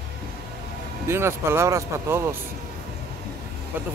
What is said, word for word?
Di unas palabras para todos.